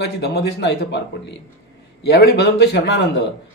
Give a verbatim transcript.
धम्मदेशना इथं पार पडली. यावेळी भदंत शरणानंद